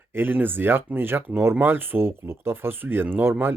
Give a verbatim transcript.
elinizi yakmayacak. Normal soğuklukta fasulyenin normal